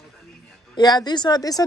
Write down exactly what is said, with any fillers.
Yeah, these are these are